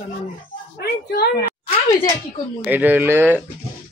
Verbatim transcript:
এটা হলে